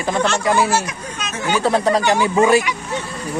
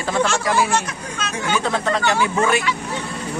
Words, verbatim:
Teman-teman kami nih, ini teman-teman kami burik.